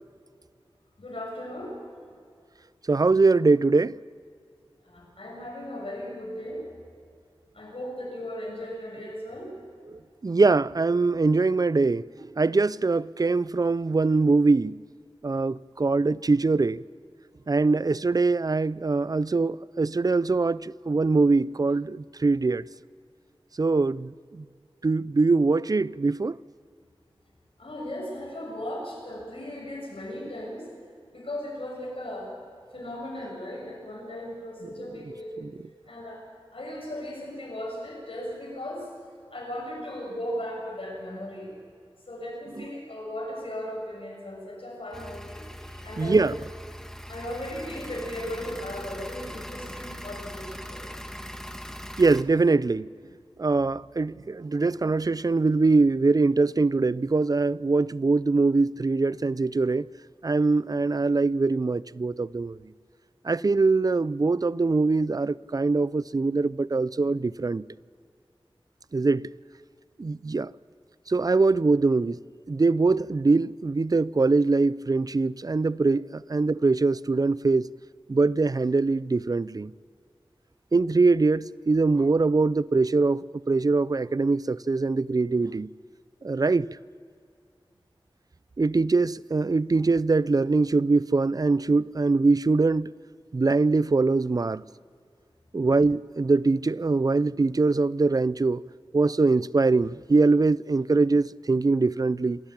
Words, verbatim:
Good afternoon. So, how's your day today? Uh, I am having a very good day. I hope that you are enjoying your day as well. Yeah, I'm enjoying my day. I just uh, came from one movie uh, called Chichore, and yesterday I uh, also yesterday also watched one movie called Three Idiots. So, do, do you watch it before? Ah, yes, I have watched uh, Three Idiots many times because it was like a phenomenon, right? At one time, it was such a big hit, and uh, I also recently watched it just because I wanted to go back to that memory. So let me see uh, what is your opinions on such a fun movie, and I Yeah, I already feel that we are going to have a very interesting conversation today. yes, definitely. Uh, it, today's conversation will be very interesting today because I watched both the movies, Three Idiots and Chichore. I'm and I like very much both of the movies. I feel uh, both of the movies are kind of a similar but also different. Is it? Yeah. So I watched both the movies. They both deal with a college life, friendships, and the pre- and the pressure student face, but they handle it differently. In Three Idiots is a more about the pressure of pressure of academic success and the creativity, right? It teaches uh, it teaches that learning should be fun and should and we shouldn't blindly follow marks. While the teacher uh, while the teachers of the rancho was so inspiring, he always encourages thinking differently